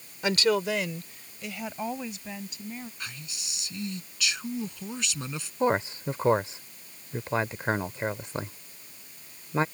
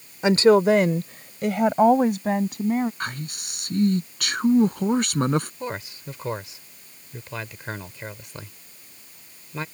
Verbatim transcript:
Until then, it had always been to Mary. I see two horsemen of... Of course, of course, replied the colonel carelessly. My